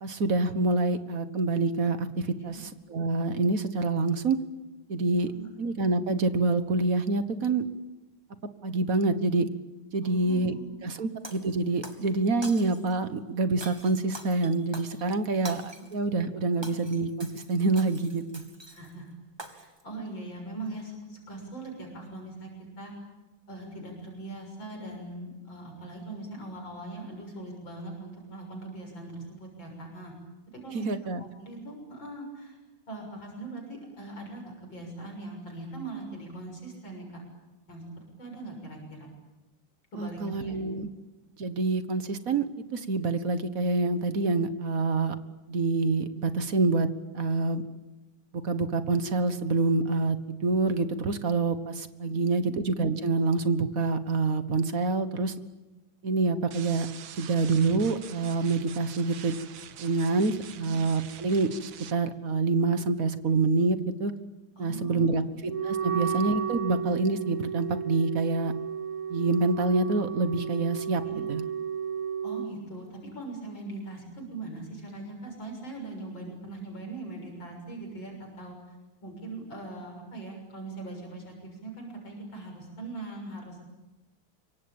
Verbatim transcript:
Pas sudah mulai, eee, kembali ke aktivitas, eee, ini secara langsung, jadi ini kan, apa, jadwal kuliahnya tuh kan, apa, pagi banget jadi jadi nggak sempet gitu jadi jadinya ini, apa, nggak bisa konsisten. Jadi sekarang kayak ya udah udah nggak bisa dikonsistenin lagi gitu. Oh, iya ya, memang ya su suka sulit ya, Kak, kalau misalnya kita, eee, tidak terbiasa dan, eee, apalagi kalau misalnya awal-awalnya, aduh sulit banget untuk melakukan kebiasaan tersebut ya, Kak. Nah, tapi kalau Iya, misalnya Kak. Kakak sendiri tuh heeh, kalau Kakak sendiri berarti, eee, ada nggak kebiasaan yang ternyata malah jadi konsisten nih, Kak? Yang seperti itu ada nggak kira-kira Wah, kalau kebalikannya? yang jadi konsisten itu sih balik lagi kayak yang tadi yang, eee, dibatasin buat, eee, buka-buka ponsel sebelum, eee, tidur gitu. Terus kalau pas paginya gitu juga jangan langsung buka, eee, ponsel. Terus ini, apa, kayak jeda dulu, eee, meditasi gitu ringan, eee, paling sekitar, eee, lima sampai sepuluh menit gitu. Nah, sebelum Oh. beraktivitas, nah biasanya itu bakal ini sih berdampak di kayak di mentalnya tuh lebih kayak siap gitu. Oh, gitu. Tapi kalau misalnya meditasi itu gimana sih caranya, Kak? Soalnya saya udah nyobain pernah nyobain nih meditasi gitu ya, atau mungkin, eee, apa ya, kalau misalnya baca-baca tipsnya kan katanya kita harus tenang, harus